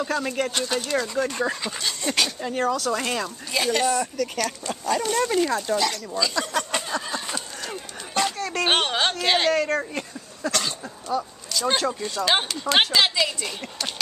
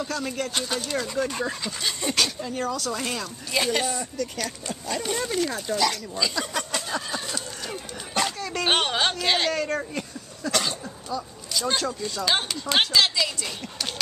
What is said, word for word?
Come and get you because you're a good girl. And you're also a ham. Yes. You love the camera. I don't have any hot dogs anymore. Okay, baby. Oh, okay. See you later. Oh, don't choke yourself. No, don't I'm choke. Not dainty.